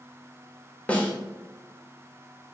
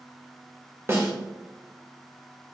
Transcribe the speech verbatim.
(no speech)